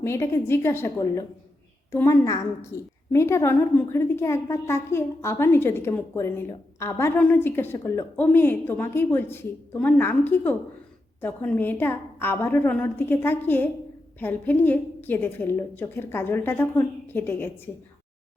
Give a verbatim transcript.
মেয়েটাকে জিজ্ঞাসা করলো, তোমার নাম কি? মেয়েটা রণর মুখের দিকে একবার তাকিয়ে আবার নিচের দিকে মুখ করে নিল। আবার রণ জিজ্ঞাসা করলো, ও মেয়ে, তোমাকেই বলছি, তোমার নাম কি গো? তখন মেয়েটা আবারও রণর দিকে তাকিয়ে ফেলফেলিয়ে কেঁদে ফেললো। চোখের কাজলটা তখন কেটে গেছে।